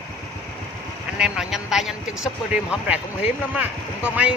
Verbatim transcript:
Anh em nào nhanh tay nhanh chân Super Dream hổm rạc cũng hiếm lắm á, cũng có mấy